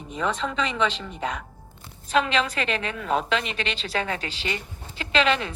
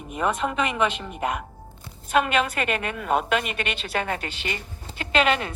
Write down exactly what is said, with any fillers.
이요 성도인 것입니다. 성령 세례는 어떤 이들이 주장하듯이 특별한